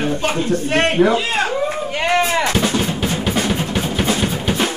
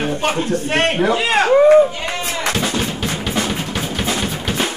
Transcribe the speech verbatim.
Fucking say, yeah! Yeah!